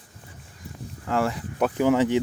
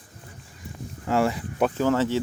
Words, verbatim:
Але поки вона дійде